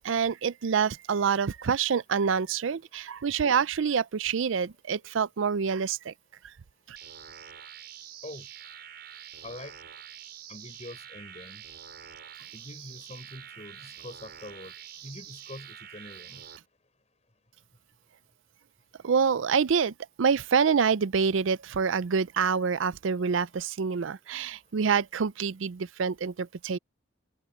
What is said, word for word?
And it left a lot of questions unanswered, which I actually appreciated. It felt more realistic. Oh, I like ambiguous ending. It gives you something to discuss afterward. Did you discuss it with anyone? Well, I did. My friend and I debated it for a good hour after we left the cinema. We had completely different interpretations.